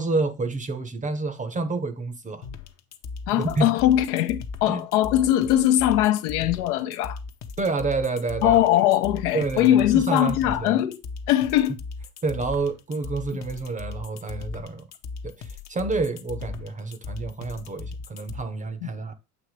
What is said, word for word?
是回去休息，但是好像都回公司了。啊、哦、，OK， 哦哦，这是这是上班时间做的对吧？对啊，对对对对。哦哦 ，OK， 对对对，我以为是放假，嗯。对，然后公公司就没什么人，然后大家在外面玩。对，相对我感觉还是团建花样多一些，可能他们压力太大。